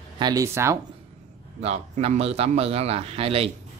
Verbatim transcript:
hai ly sáu. Đọt năm mươi tám mươi đó là hai ly.